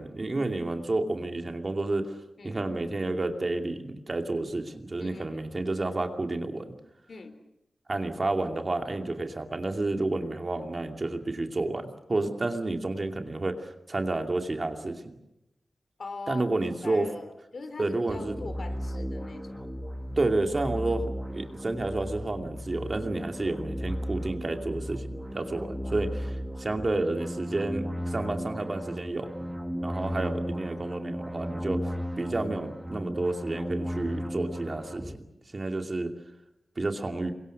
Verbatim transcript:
因为你们做我们以前的工作是，你可能每天有一个 daily 你该做的事情，就是你可能每天就是要发固定的文。嗯。啊，你发完的话，哎，你就可以下班。但是如果你没发完，那你就是必须做完，或者是，但是你中间可能会掺杂很多其他的事情。哦。但如果你做，就是它对，如果你是拖班式的那种。对对，虽然我说整体来说是画蛮自由，但是你还是有每天固定该做的事情要做完，所以相对的你时间上班上下班时间有，然后还有一定的工作内容的话，你就比较没有那么多时间可以去做其他事情。现在就是比较充裕。